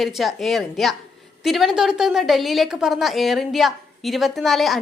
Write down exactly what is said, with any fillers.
Air India. തിരുവനന്തപുരത്ത് നിന്ന് ഡൽഹിയിലേക്ക് പറന്ന എയർ ഇന്ത്യ ഇരുപത്തിനാല്